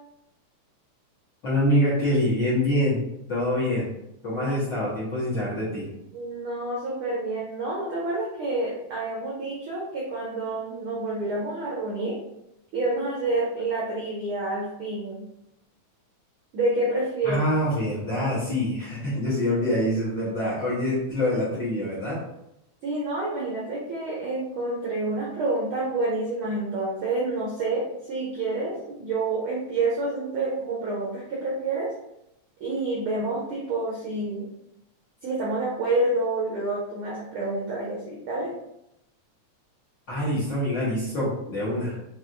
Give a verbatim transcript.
Hola amiga Kelly, bien, bien, todo bien. ¿Cómo has estado? Tiempo sin saber de ti. No, súper bien. No, ¿no te acuerdas que habíamos dicho que cuando nos volviéramos a reunir íbamos a hacer la trivia al fin? ¿De qué prefieres? Ah, verdad, sí. Yo sí olvidadizo, es verdad. Oye, es lo de la trivia, ¿verdad? Sí, no, imagínate que encontré unas preguntas buenísimas, entonces no sé si quieres, yo empiezo haciéndote como preguntas que prefieres y vemos tipo si, si estamos de acuerdo y luego tú me haces preguntas y así, ¿dale? Ah, listo, amiga, listo, de una.